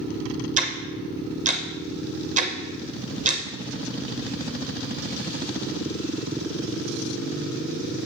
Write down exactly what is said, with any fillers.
(no speech)